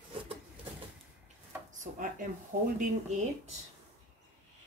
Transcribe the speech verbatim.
So I am holding it